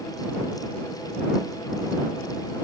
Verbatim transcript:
(no speech)